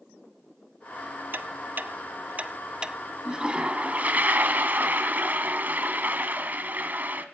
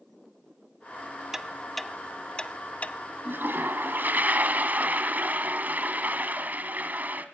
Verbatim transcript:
(no speech)